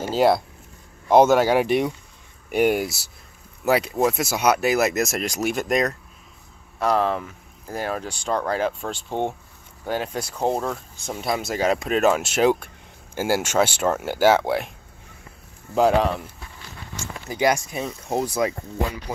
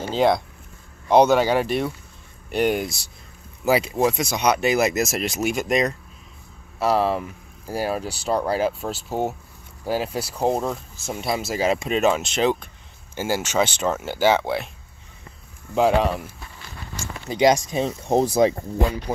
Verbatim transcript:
And yeah, all that I gotta do is, like, well, if it's a hot day like this, I just leave it there. Um, and then I'll just start right up first pull. But then if it's colder, sometimes I gotta put it on choke and then try starting it that way. But um, the gas tank holds like one point